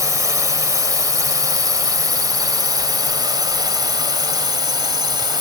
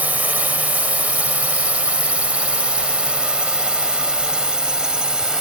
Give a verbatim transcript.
(no speech)